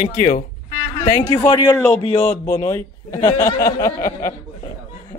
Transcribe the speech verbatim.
Thank you. Thank you for your lobbyod, Bonoy.